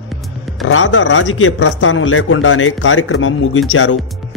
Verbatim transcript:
రాధ రాజకీయ ప్రస్థానం లేకుండానే కార్యక్రమం ముగించారు.